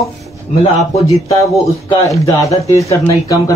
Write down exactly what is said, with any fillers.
मतलब आपको जितना वो उसका ज्यादा तेज करना है, कम करना